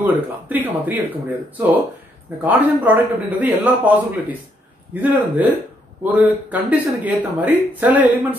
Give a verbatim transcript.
எடுக்கலாம், three comma three எடுக்க முடியாது. ஸோ இந்த கார்ட்டீசியன் ப்ராடக்ட் அப்படின்றது எல்லா பாசிபிலிட்டிஸ் இதுல இருந்து ஒரு கண்டிஷனுக்கு ஏற்ற மாதிரி சில எலிமெண்ட்ஸ்